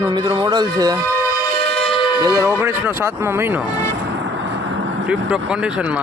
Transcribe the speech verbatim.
મિત્રો મોડલ છે બે હજાર ઓગણીસનો સાતમો મહિનો ટીપટોપ કન્ડિશનમાં